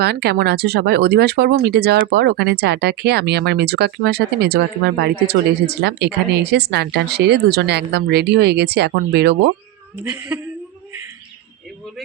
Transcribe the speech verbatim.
কেমন আছো সবাই? অধিবাস পর্ব মিটে যাওয়ার পর ওখানে চাটা খেয়ে আমি আমার মেজো কাকিমার সাথে মেজো কাকিমার বাড়িতে চলে এসেছিলাম। এখানে এসে স্নান টান সেরে দুজনে একদম রেডি হয়ে গেছি, এখন বেরোবো।